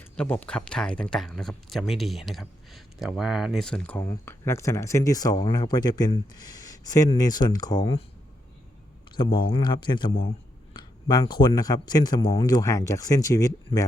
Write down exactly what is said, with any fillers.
ระบบขับถ่ายต่างๆนะครับจะไม่ดีนะครับแต่ว่าในส่วนของลักษณะเส้นที่สองนะครับก็จะเป็นเส้นในส่วนของสมองนะครับเส้นสมองบางคนนะครับเส้นสมองอยู่ห่างจากเส้นชีวิตแบบ